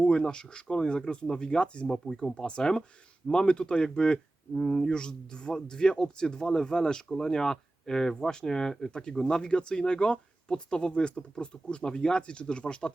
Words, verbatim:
naszych szkoleń z zakresu nawigacji z mapą i kompasem. Mamy tutaj jakby już dwa, dwie opcje, dwa levele szkolenia właśnie takiego nawigacyjnego. Podstawowy jest to po prostu kurs nawigacji, czy też warsztaty